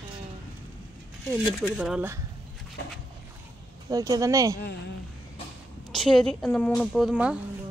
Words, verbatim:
എന്നിട്ട് பரவாயில்ல ஓகே தானே சரி அந்த மூணு போதுமா